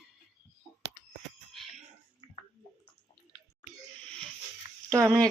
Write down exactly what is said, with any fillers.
তো আমি